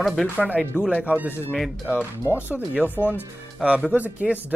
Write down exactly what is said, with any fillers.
On a build front, I do like how this is made. Uh, more so the earphones, uh, because the case